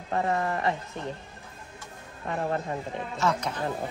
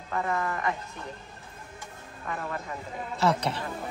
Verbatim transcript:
Para, ay, sige. Para one hundred. Okay.